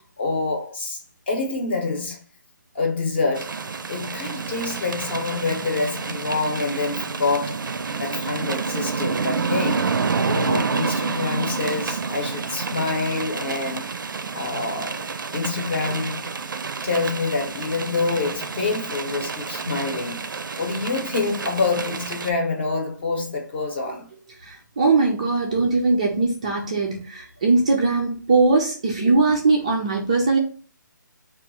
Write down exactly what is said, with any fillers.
or s- anything that is a dessert. It kind of tastes like someone read the recipe wrong and then forgot that fun existed. But hey, Instagram says I should smile, and uh, Instagram tells me that even though it's painful, just keep smiling. What do you think about Instagram and all the posts that goes on? Oh my god, don't even get me started. Instagram posts, if you ask me on my personal